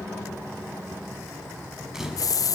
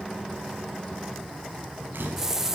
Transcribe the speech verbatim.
(no speech)